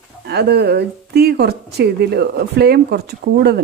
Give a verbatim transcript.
അത് തീ കുറച്ച് ഇതിൽ ഫ്ലെയിം കുറച്ച് കൂടുതൽ